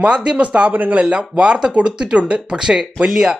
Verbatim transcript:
മാധ്യമ സ്ഥാപനങ്ങളെല്ലാം വാർത്ത കൊടുത്തിട്ടുണ്ട്. പക്ഷേ വലിയ